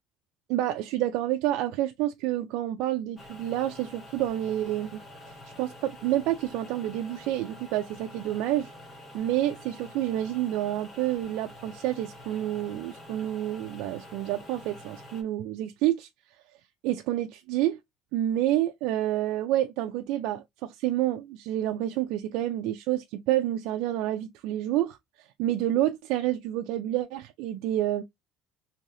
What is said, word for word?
Bah, je suis d'accord avec toi. Après, je pense que quand on parle d'études larges, c'est surtout dans les je pense pas même pas que ce soit en termes de débouchés et du coup, bah, c'est ça qui est dommage, mais c'est surtout, j'imagine, dans un peu l'apprentissage et ce qu'on nous ce qu'on nous bah, ce qu'on nous apprend, en fait, enfin, ce qu'on nous explique et ce qu'on étudie. Mais heu, ouais, d'un côté, bah, forcément, j'ai l'impression que c'est quand même des choses qui peuvent nous servir dans la vie de tous les jours, mais de l'autre, ça reste du vocabulaire et des, heu